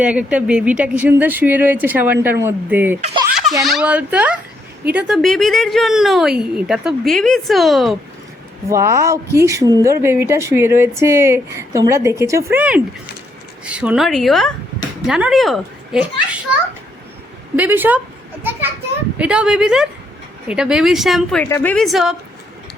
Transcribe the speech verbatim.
দেখ একটা বেবিটা কি সুন্দর শুয়ে রয়েছে সাবানটার মধ্যে। কেন বলতো? এটা তো বেবিদের জন্যই, এটা তো বেবি সোপ। ওয়াও কি সুন্দর বেবিটা শুয়ে রয়েছে, তোমরা দেখেছো ফ্রেন্ড? শোনো রিও, জানো রিও বেবি সোপ, এটাও বেবিদের, এটা বেবি শ্যাম্পু, এটা বেবি সোপ।